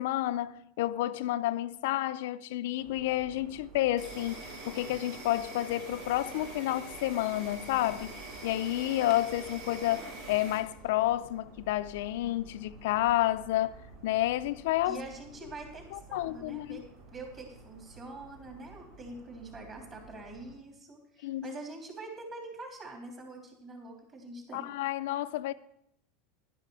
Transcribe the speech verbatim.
semana, eu vou te mandar mensagem, eu te ligo e aí a gente vê, assim, o que que a gente pode fazer para o próximo final de semana, sabe? E aí, às vezes, uma coisa é, mais próxima aqui da gente, de casa, né? E a gente vai E a gente vai testando, acertando, né? né? Ver, ver o que que funciona, né? O tempo que a gente vai gastar para isso. Sim. Mas a gente vai tentando encaixar nessa rotina louca que a gente tem. Ai, nossa, vai